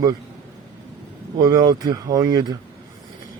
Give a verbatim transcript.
Bak on altı on yedi